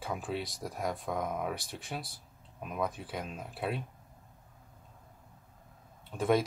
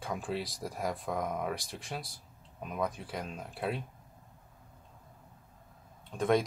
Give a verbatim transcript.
countries that have uh, restrictions on what you can uh, carry. The weight